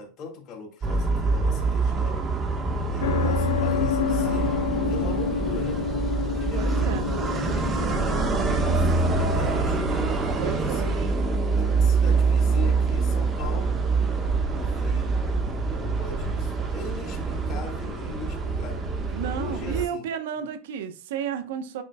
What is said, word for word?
Tanto calor que faz aqui na nossa região, e o nosso país em si, é uma loucura, né? Ele acha a cidade vizinha aqui, São Paulo, é inexplicável, é inexplicável. Não, e eu penando aqui, sem ar-condicionado.